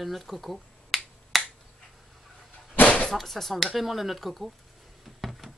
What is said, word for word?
La noix de coco. Ça sent, ça sent vraiment la noix de coco.